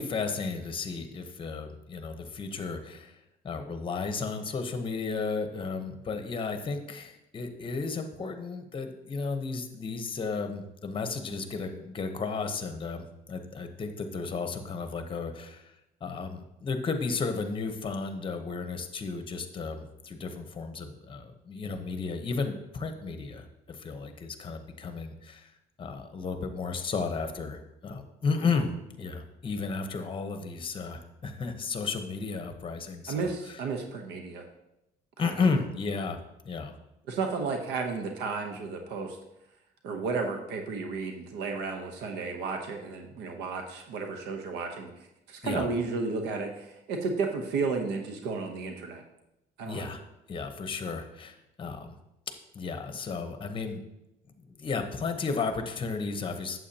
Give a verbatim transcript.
fascinating to see if uh, you know the future uh, relies on social media. Um, but yeah, I think it, it is important that you know these these um, the messages get a, get across, and um, I, I think that there's also kind of like a um, there could be sort of a newfound awareness too, just um, through different forms of uh, you know media, even print media. I feel like is kind of becoming uh, a little bit more sought after. Um, yeah, even after all of these uh, social media I uprisings. miss I miss print media. Yeah, yeah, There's nothing like having the Times or the Post or whatever paper you read, lay around one Sunday, watch it, and then you know watch whatever shows you're watching. Just kind of yeah, leisurely look at it. It's a different feeling than just going on the internet. I don't know. yeah, yeah, for sure. Um, yeah, so I mean, yeah, plenty of opportunities, obviously,